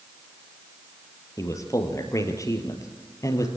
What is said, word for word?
He was full of great achievements and was